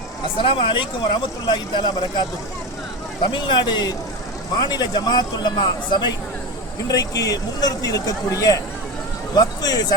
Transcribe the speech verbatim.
அஸ்ஸலாமு அலைக்கும் வரஹ்மத்துல்லாஹி தஆலா பரகாத்துஹு. தமிழ்நாடு மாநில ஜமாஅத் உலமா சபை இன்றைக்கு முன்னிறுத்தி இருக்கக்கூடிய வக்ஃபு